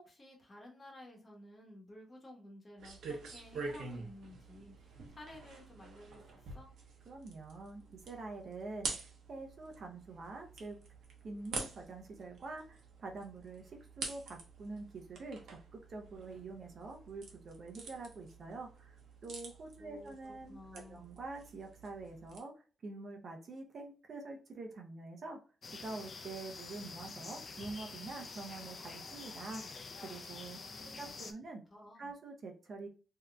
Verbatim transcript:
혹시 다른 나라에서는 물 부족 문제를 어떻게 해결하고 있는지 사례를 좀 알려줄 수 있어? 그럼요. 이스라엘은 해수 잠수화, 즉 빗물 저장 시설과 바닷물을 식수로 바꾸는 기술을 적극적으로 이용해서 물 부족을 해결하고 있어요. 또 호주에서는 가정과 지역사회에서 빗물 바지 탱크 설치를 장려해서 비가 올 때 물을 모아서 농업이나 경험을 가르칩니다. 그리고 싱가포르는 하수 재처리